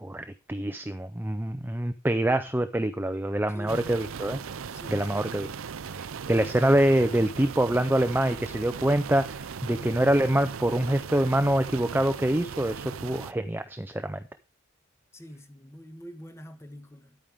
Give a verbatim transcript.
Correctísimo. Un, un pedazo de película, viejo, de las mejores que he visto, ¿eh? De las mejores que he visto. De la escena de, del tipo hablando alemán y que se dio cuenta de que no era alemán por un gesto de mano equivocado que hizo, eso estuvo genial, sinceramente. Sí, sí, muy, muy buena esa película.